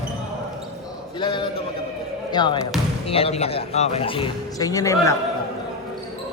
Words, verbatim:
Ilan na lang ito magkapatid? Okay, okay. Ingat, ingat. Okay, sige. Sa inyo na yung lock.